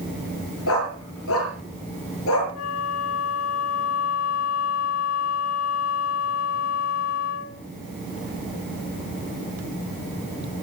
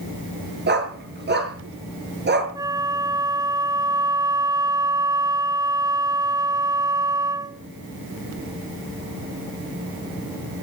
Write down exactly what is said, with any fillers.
(no speech)